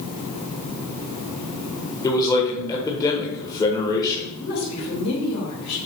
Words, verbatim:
It was like an epidemic of veneration. You must be from New York.